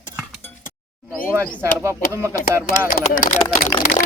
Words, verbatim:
ஊராட்சி சார்பாக பொதுமக்கள் சார்பாக